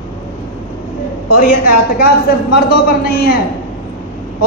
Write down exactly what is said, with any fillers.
और ये एतकाफ सिर्फ मर्दों पर नहीं है,